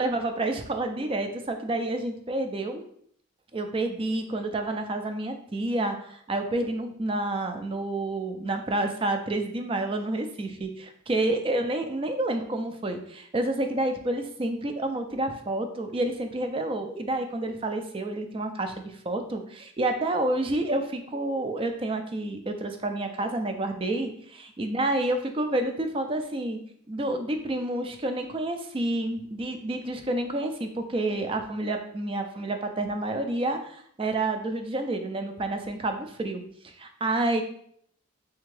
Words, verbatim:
levava para a escola direto, só que daí a gente perdeu. Eu perdi quando eu estava na casa da minha tia, aí eu perdi no, na, no, na Praça treze de maio, lá no Recife, porque eu nem, nem lembro como foi. Eu só sei que daí, tipo, ele sempre amou tirar foto e ele sempre revelou. E daí, quando ele faleceu, ele tinha uma caixa de foto e até hoje eu fico, eu tenho aqui, eu trouxe para minha casa, né, guardei, e daí eu fico vendo, tem foto assim, do, de primos que eu nem conheci, de, de tios que eu nem conheci, porque a família, minha família paterna, a maioria, era do Rio de Janeiro, né? Meu pai nasceu em Cabo Frio. Ai,